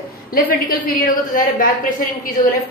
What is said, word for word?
left ventricle failure होगा तो back pressure increase होगा, लेफ्ट